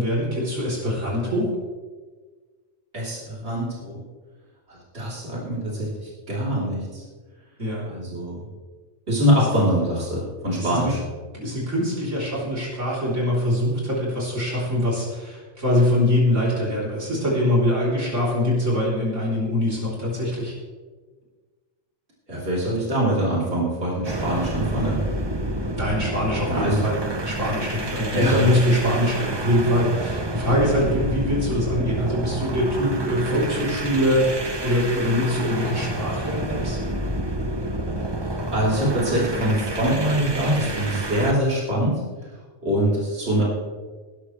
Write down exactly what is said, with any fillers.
werden. Kennst du Esperanto? Esperanto. Also, das sagt mir tatsächlich gar nichts. Ja. Also, ist so 'ne Abwandlung, sagst du, von Ist 'ne Spanisch? ist 'ne künstlich erschaffene Sprache, in der man versucht hat, etwas zu schaffen, was quasi von jedem leichter lernbar ist. Es ist dann irgendwann wieder eingeschlafen, gibt's aber in in einigen Unis noch tatsächlich. Ja, vielleicht sollte ich damit dann anfangen, bevor ich mit Spanisch anfange. Nein, Spanisch auf jeden Fall. Spanisch. Generell musst du Spanisch lernen, auf jeden Fall. Die Frage ist halt, wie wie willst du das angehen? Also, bist du der Typ, äh, Volkshochschule oder oder willst du irgendwelche Sprachlerner-Apps? Also, ich habe tatsächlich von 'nem Freund mal gestartet, das finde ich sehr, sehr spannend und das ist so 'ne